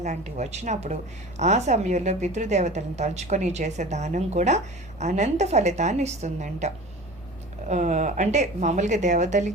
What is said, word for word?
లాంటివి వచ్చినప్పుడు ఆ సమయంలో పితృదేవతలను తలుచుకొని చేసే దానం కూడా అనంత ఫలితాన్ని ఇస్తుందంట. అంటే మామూలుగా దేవతలకి